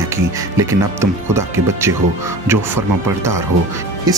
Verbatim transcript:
की, लेकिन अब तुम खुदा के बच्चे हो जो फर्माबरदार हो। इस